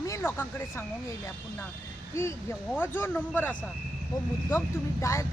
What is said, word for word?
आमी लोकांकडे सांगूंक येयल्या पुन्हा की हो जो नंबर आसा हो मुद्दम तुम्ही डायल